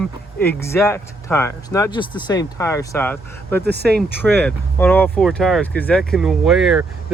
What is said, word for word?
exact tires, not just the same tire size, but the same tread on all four tires, because that can wear